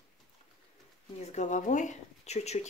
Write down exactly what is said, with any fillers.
Вниз головой. Чуть-чуть